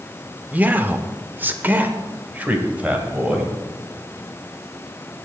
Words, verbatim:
"Yow! Scat!" shrieked the fat boy.